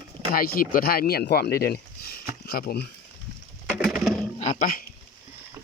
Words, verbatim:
ถ่ายคลิปก็ถ่ายเมียนพร้อมได้เดี๋ยวนี้ครับผมอ่ะไป